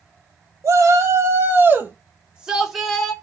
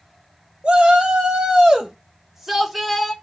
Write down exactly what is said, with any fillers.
Woo! Sophie!